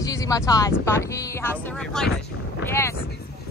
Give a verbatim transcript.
using my tyres, but he has to replace. Yes.